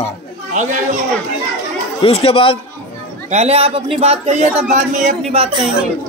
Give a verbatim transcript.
फिर उसके बाद पहले आप अपनी बात कहिए, तब बाद में ये अपनी बात कहेंगे।